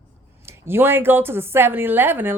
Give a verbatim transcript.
You ain't go to the seven eleven and